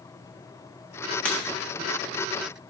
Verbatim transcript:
(no speech)